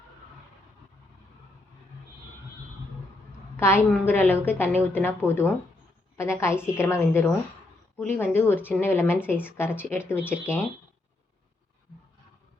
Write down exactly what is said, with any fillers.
காய் முங்குற அளவுக்கு தண்ணி ஊற்றினா போதும். அப்போ தான் காய் சீக்கிரமாக வெந்துடும். புளி வந்து ஒரு சின்ன லெமன் சைஸ் கரைச்சி எடுத்து வச்சுருக்கேன்.